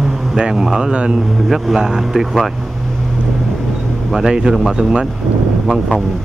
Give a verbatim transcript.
đèn mở lên rất là tuyệt vời. Và đây thưa đồng bào thân mến, văn phòng